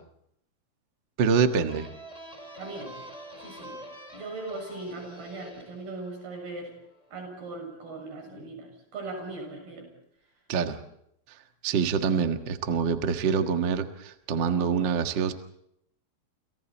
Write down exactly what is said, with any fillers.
pero depende. También, sí, sí. Yo bebo sin acompañar, porque a mí no me gusta beber alcohol con las bebidas, con la comida prefiero. Claro. Sí, yo también. Es como que prefiero comer tomando una gaseosa